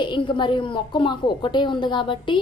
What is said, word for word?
ఇంకా మరి మొక్క మాకు ఒకటే ఉంది కాబట్టి